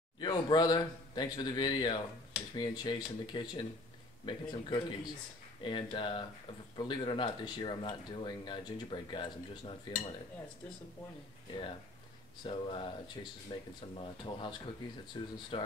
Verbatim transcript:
Yo, brother, thanks for the video. Just me and Chase in the kitchen making, making some cookies. cookies. And uh, believe it or not, this year I'm not doing uh, gingerbread guys. I'm just not feeling it. Yeah, it's disappointing. Yeah. So uh, Chase is making some uh, Toll House cookies that Susan started.